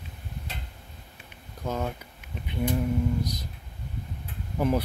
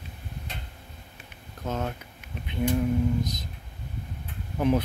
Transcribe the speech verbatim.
Clock, pins, almost